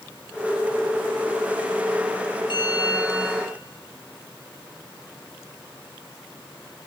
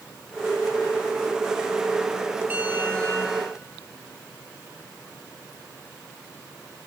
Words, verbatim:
(no speech)